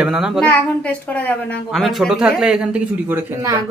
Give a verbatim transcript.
যাবে না না বলো? না এখন টেস্ট করা যাবে না। আমি ছোট থাকলে এখান থেকে চুরি করে খেয়ে নিতাম।